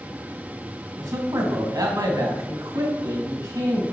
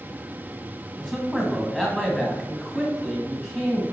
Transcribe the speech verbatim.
So poor boat, at my back, and quickly became